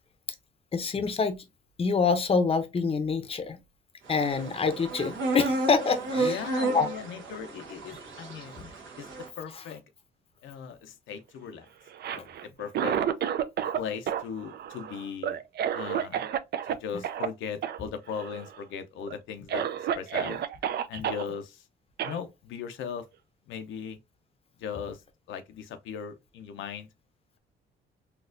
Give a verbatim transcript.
It seems like you also love being in nature, and I do too. Yeah, yeah. Nature i- i- is, I mean, is the perfect uh, state to relax. You know, the perfect place to to be, uh, to just forget all the problems, forget all the things that stress out, and just, you know, be yourself. Maybe just like disappear in your mind.